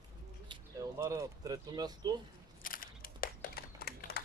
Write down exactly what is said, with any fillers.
Елнара на трето място.